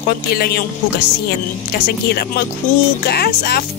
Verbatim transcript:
konti lang yung hugasin. Kasi hirap maghugas after